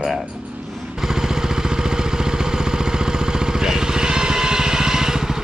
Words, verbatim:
that.